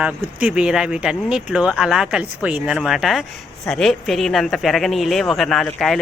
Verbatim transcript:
గుత్తి బీర వీటన్నిటిలో అలా కలిసిపోయిందనమాట. సరే పెరిగినంత పెరగనీలే, ఒక నాలుగు కాయలు